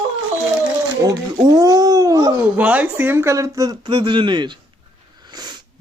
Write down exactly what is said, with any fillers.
ও ভাই same colour তো দুজনের।